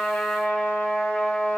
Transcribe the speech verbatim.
(no speech)